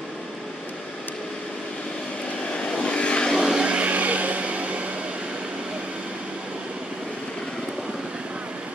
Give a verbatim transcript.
(no speech)